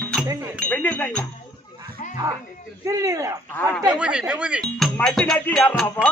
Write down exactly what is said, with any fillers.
வெந்நீர் தான். மட்டி நட்டி யாரா